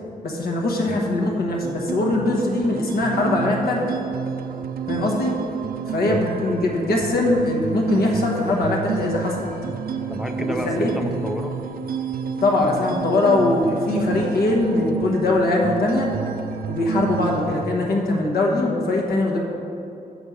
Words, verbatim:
بس عشان نخش احنا في اللي ممكن يحصل. بس ورن دوز دي من اسمها الحرب العالميه الثالثه، فاهم قصدي؟ فهي بتجسم اللي ممكن يحصل في الحرب العالميه الثالثه اذا حصلت. طبعا كده بقى اسلحه متطوره، طبعا اسلحه متطوره، وفي فريقين من كل دوله يعني ثانيه بيحاربوا بعض كده، كانك انت من الدوله دي وفريق ثاني